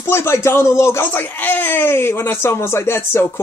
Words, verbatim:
played by Donald Logue. I was like, hey! When I saw him, I was like, that's so cool.